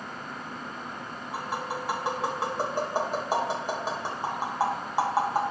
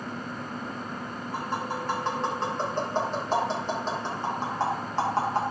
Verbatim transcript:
(no speech)